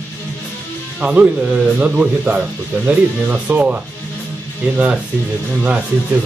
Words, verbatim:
А ну и на, на двух гитарах тут, и на ритме, на соло, и на, на синтезаторе.